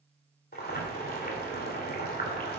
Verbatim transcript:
(no speech)